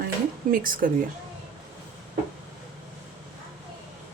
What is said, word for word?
आणि मिक्स करूया.